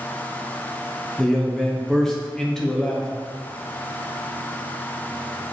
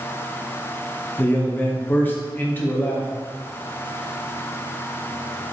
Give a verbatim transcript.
The young man burst into a laugh.